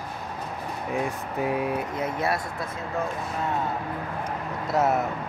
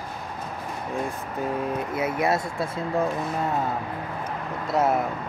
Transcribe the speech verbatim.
Este, y allá se está haciendo una otra